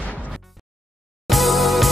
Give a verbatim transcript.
(no speech)